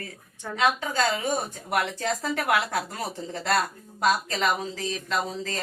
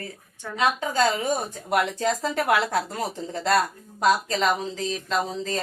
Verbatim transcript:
doctor గారు వాళ్ళు చేస్తుంటే వాళ్ళకి అర్థమవుతుంది కదా, పాపకి ఎలా ఉంది ఇట్లా ఉంది